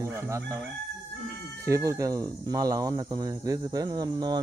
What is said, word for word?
Sih porque mal la onda cuando se crece, pero no